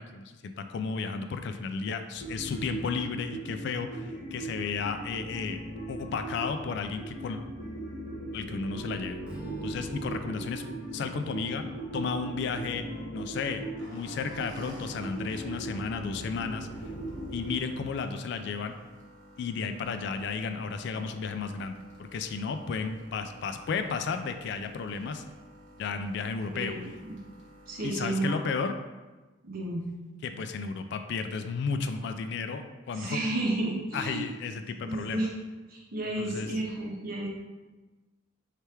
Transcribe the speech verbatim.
que uno se sienta cómodo viajando, porque al final del día es su tiempo libre y qué feo que se vea eh, eh, opacado por alguien que con el que uno no se la lleve. Entonces mi recomendación es sal con tu amiga, toma un viaje, no sé, muy cerca de pronto, San Andrés, una semana, dos semanas, y miren cómo las dos se la llevan, y de ahí para allá ya digan, ahora sí hagamos un viaje más grande, porque si no pueden, pas, pas, puede pasar de que haya problemas ya en un viaje europeo. Sí, ¿y sabes sí, qué es lo peor? Dime. Que pues en Europa pierdes mucho más dinero cuando sí. hay ese tipo de problemas. Yes, Entonces, yes, yes.